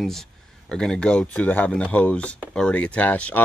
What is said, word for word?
are going to go to the having the hose already attached.